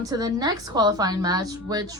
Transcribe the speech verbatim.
To the next qualifying match, which